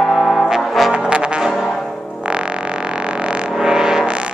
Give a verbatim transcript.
(no speech)